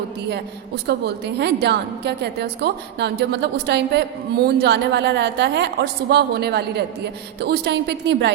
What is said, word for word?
होती है उसको बोलते हैं डान। क्या कहते हैं उसको? डान। जब मतलब उस टाइम पे मून जाने वाला रहता है और सुबह होने वाली रहती है, तो उस टाइम पे इतनी ब्राइट